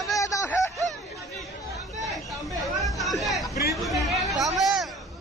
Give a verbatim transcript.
Dame, dame. Dame.